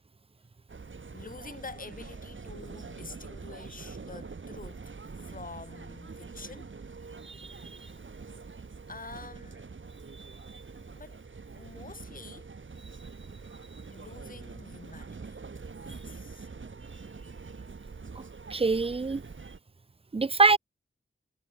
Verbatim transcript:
Losing the ability to distinguish uh, truth from fiction. Um, but mostly losing humanity. Okay. Define